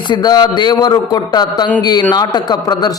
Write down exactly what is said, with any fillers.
ದೇವರು ಕೊಟ್ಟ ತಂಗಿ ನಾಟಕ ಪ್ರದರ್ಶನ